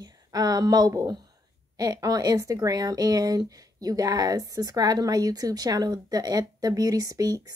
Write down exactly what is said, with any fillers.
um, Mobile at, on Instagram, and you guys subscribe to my YouTube channel, the at the Beauty Speaks.